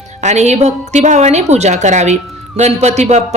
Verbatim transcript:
आणि ही भक्तिभावाने पूजा करावी. गणपती बाप्पा